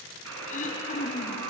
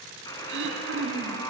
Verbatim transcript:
(no speech)